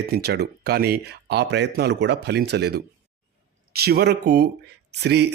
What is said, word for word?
ప్రయత్నించాడు. కానీ ఆ ప్రయత్నాలు కూడా ఫలించలేదు. చివరకు శ్రీ